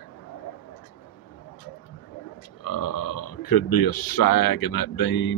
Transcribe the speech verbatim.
Uh, could be a sag in that beam.